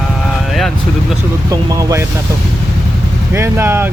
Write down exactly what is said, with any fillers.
Uh, ayan, sunod na sunod tong mga wire na to. Ngayon, uh,